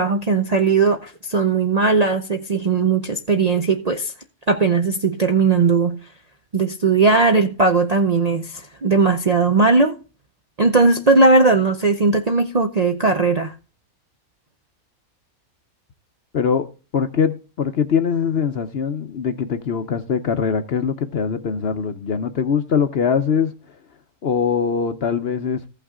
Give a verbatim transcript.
trabajo que han salido son muy malas, exigen mucha experiencia y pues apenas estoy terminando de estudiar, el pago también es demasiado malo. Entonces, pues la verdad, no sé, siento que me equivoqué de carrera. Pero, ¿por qué, por qué tienes esa sensación de que te equivocaste de carrera? ¿Qué es lo que te hace pensarlo? ¿Ya no te gusta lo que haces? ¿O tal vez es